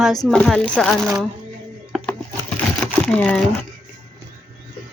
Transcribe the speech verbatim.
mas mahal sa ano. Ayan.